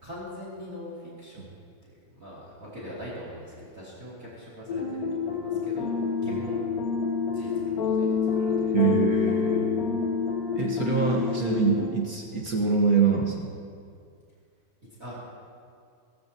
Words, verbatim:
完全にノンフィクションっていう、まあ、わけではないと思うんですけど、多少脚色がされてると思いますけど、基本事実に基づいて作られてる。えー、えそれはちなみにいついつ頃の映画なんですか？いつあ